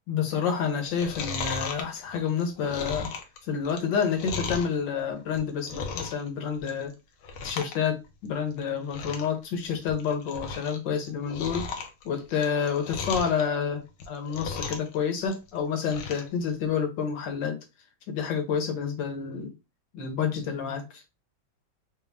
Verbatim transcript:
بصراحة أنا شايف إن أحسن حاجة مناسبة في الوقت ده إنك أنت تعمل براند باسمك، مثلا براند تيشيرتات، براند بنطلونات، في تيشيرتات برضه شغال كويس اليومين دول، وت... وترفعه على على منصة كده كويسة، أو مثلا ت- تنزل تبيعه لكل المحلات. دي حاجة كويسة بالنسبة لل- للبادجت اللي معاك.